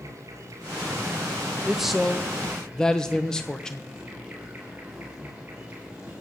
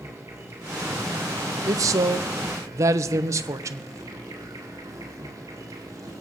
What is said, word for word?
If so, that is their misfortune.